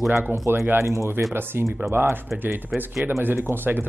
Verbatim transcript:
segurar com o polegar e mover para cima e para baixo, para a direita e para a esquerda, mas ele consegue